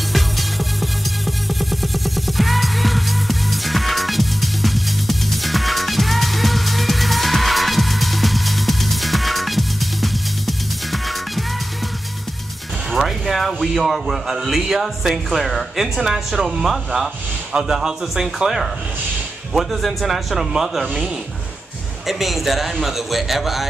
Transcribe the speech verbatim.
Right now we are with Aaliyah Saint Clair, International Mother of the House of Saint Clair. What does International Mother mean? It means that I mother wherever I